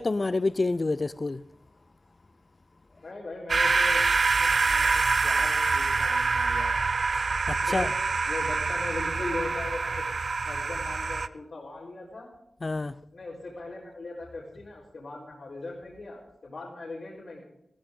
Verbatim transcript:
तुम्हारे भी चेंज हुए थे स्कूल? नहीं भाई, मेरे अच्छा, वो बच्चा ने बिल्कुल लेता है हॉरिजॉन नाम का स्कूल था, वहाँ लिया था। हाँ नहीं, उससे पहले मैंने लिया था पेप्सी में, उसके बाद मैं हॉरिजॉन में किया, उसके बाद मैं एलिगेंट में